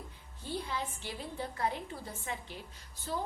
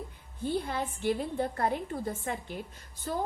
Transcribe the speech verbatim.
he has given the current to the circuit, so